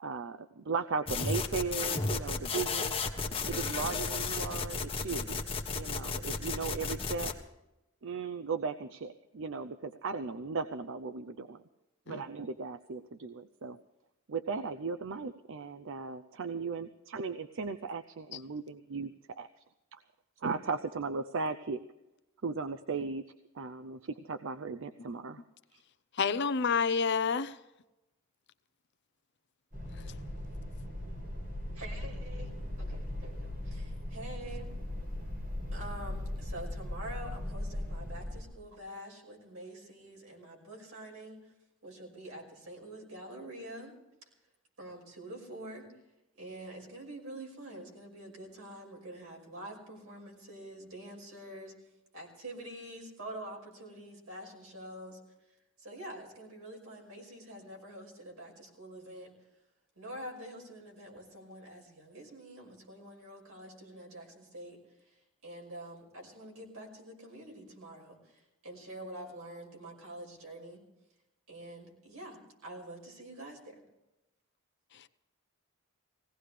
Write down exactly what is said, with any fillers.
uh, block out the naysayers, you know, the vision. If it's larger than you are, it's huge. You know, if you know every step, mm, go back and check, you know, because I didn't know nothing about what we were doing, but I knew that God said to do it. So with that, I yield the mic and uh, turning you in, turning intent into action and moving you to action. So I toss it to my little sidekick who's on the stage, um, and she can talk about her event tomorrow. Hey, Lil Maya. Hey. Okay. Hey. Um, so tomorrow I'm hosting my back to school bash with Macy's and my book signing, which will be at the Saint Louis Galleria from two to four. And it's going to be really fun. It's going to be a good time. We're going to have live performances, dancers, activities, photo opportunities, fashion shows. So yeah, it's going to be really fun. Macy's has never hosted a back-to-school event, nor have they hosted an event with someone as young as me. I'm a twenty-one-year-old college student at Jackson State, and um, I just want to give back to the community tomorrow and share what I've learned through my college journey. And yeah, I would love to see you guys there.